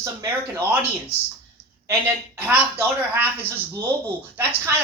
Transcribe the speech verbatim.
American audience, and then half the other half is just global. That's kind of